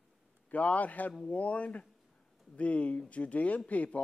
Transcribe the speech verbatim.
God had warned the Judean people